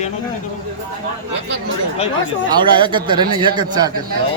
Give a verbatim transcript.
આવડા એક જ રનિંગ એક જ ચાક